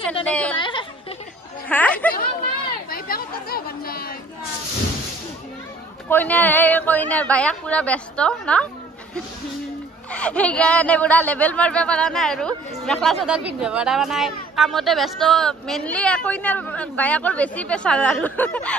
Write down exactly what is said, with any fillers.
Lên đèn. Hả? কইনাৰ এই কইনাৰ বায়াক পুৰা ব্যস্ত ন সেইকাৰণে পুৰা লেভেল মাৰিব পৰা নাই আৰু মেখেলা চাদৰ পিন্ধিব পৰা নাই কামতে ব্যস্ত মেইনলি কইনাৰ বায়াকৰ বেছি প্ৰেছাৰ আৰু